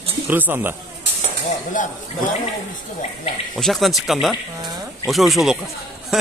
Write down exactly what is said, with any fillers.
Qirg'izistonda. Ha, bilamiz. Bilamiz, o'shda bor, bilamiz. O'sha yoqdan chiqqanda? Ha. O'sha o'sha o'qi.